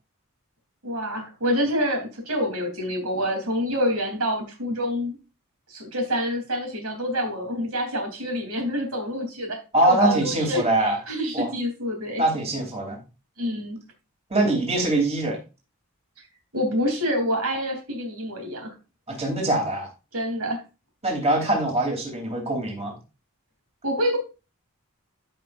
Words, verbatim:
哇，我这是这我没有经历过。我从幼儿园到初中，这三三个学校都在我我们家小区里面，都是走路去的，哦，那挺幸福的哎，哇，是寄宿。对。那挺幸福的。嗯，那你一定是个 E 人我不是，我 I N F P 跟你一模一样，啊？真的假的？真的。那你刚刚看那种滑雪视频，你会共鸣吗？我会